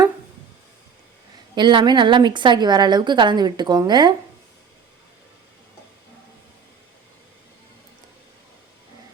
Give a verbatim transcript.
எல்லாமே நல்லா மிக்ஸ் ஆகி வர அளவுக்கு கலந்து விட்டுக்கோங்க.